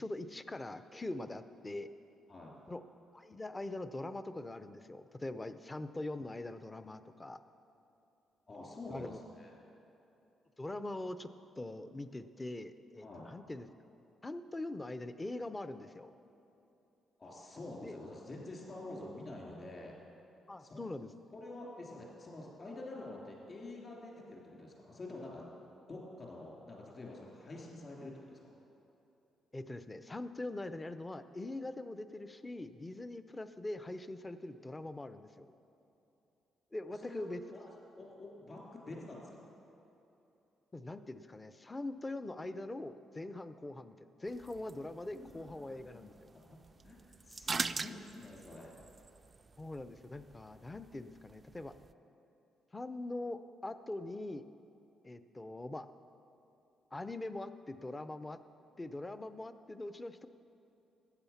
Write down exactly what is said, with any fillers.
ちょうどいちからきゅうまであって、はその間、間のドラマとかがあるんですよ。例えばさんとよんの間のドラマとかい。あ、そうなんであるの。すね。ドラマをちょっと見てて、えっと、なんていうんはですか。さんとよんの間に映画もあるんですよ。い。あ、そうなんですで、ね。私全然スター・ウォーズを見ないので、あ、その、そうなんです。これは、え、すみません。その間にあるものって映画で出てるってことですか？それともなんか、どっかの、なんか例えばそれが配信されてるってことですか？えっとですね、さんとよんの間にあるのは映画でも出てるし、ディズニープラスで配信されてるドラマもあるんですよ。で、全それはく別同じ、お、お、バック別なんですか？なんていうんですかね、さんとよんの間の前半後半みたいな。前半はドラマで後半は映画なんですよ。すごいっすね、それ。そうなんですよ。なんか、なんていうんですかね。例えば、さんの後に、えっと、まあ、アニメもあって、ドラマもあって、ドラマもあってのうちの一